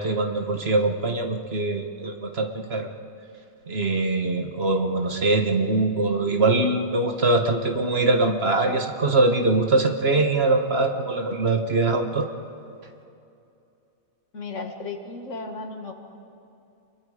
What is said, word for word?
de cuando consiga compañía porque es bastante cara. Eh, o no sé, Temuco. Igual me gusta bastante como ir a acampar y esas cosas. ¿A ti te gusta hacer trekking, acampar, como las, las actividades outdoor? Mira, el trekking la verdad no me gusta.